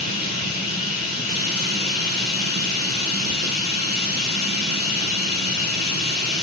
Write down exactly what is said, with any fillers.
(no speech)